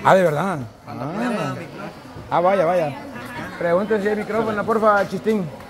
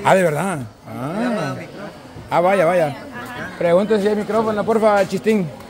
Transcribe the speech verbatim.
Ah, ¿de verdad? Ah, ah vaya, vaya. Pregúntese el micrófono, porfa, Chistín.